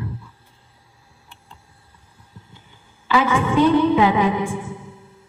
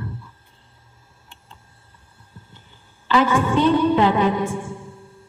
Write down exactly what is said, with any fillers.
I think that it